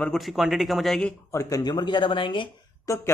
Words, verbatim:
goods की quantity कम हो जाएगी और कंज्यूमर की ज़्यादा बनाएंगे तो